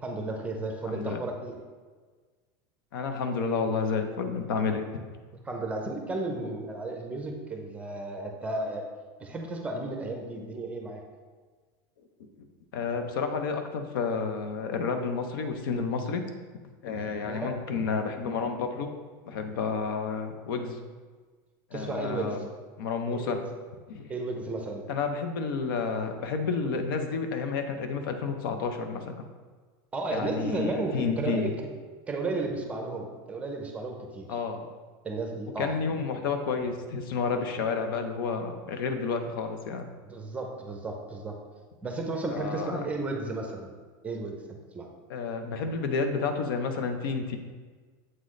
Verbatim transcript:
الحمد لله بخير زي الفل، انت الحمد لله. اخبارك ايه؟ انا الحمد لله والله زي الفل، انت عامل ايه؟ الحمد لله. عايزين نتكلم عن الميوزك. ال- انت بتحب تسمع لمين الايام دي؟ الدنيا ايه معاك؟ أه بصراحه ليا اكتر في الراب المصري والسين المصري. أه يعني اه، ممكن آه، بحب مروان بابلو، بحب أه ويجز، تسمع ايه أه الويجز؟ مروان ايه موسى. الويجز؟ ايه الويجز مثلا؟ انا بحب ال بحب ال- الناس دي ايام ما هي كانت قديمه في ألفين وتسعتاشر مثلا. اه، الناس دي يعني زمان تي ان كان قليل تي كان قليل اللي بيسمع لهم، كان قليل اللي بيسمع لهم كتير. اه الناس دي وكان اه. ليهم محتوى كويس، تحس ان هو راب الشوارع بقى اللي هو غير دلوقتي خالص يعني. بالظبط بالظبط بالظبط. بس انت مثلا بتحب تسمع ايه؟ ف ايه الويجز مثلا؟ ايه الويجز تحب تسمع؟ أه بحب البدايات بتاعته زي مثلا تي ان تي.